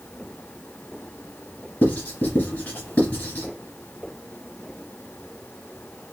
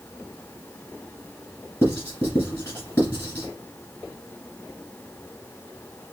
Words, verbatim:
(no speech)